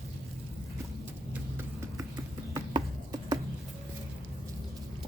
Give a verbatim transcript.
(no speech)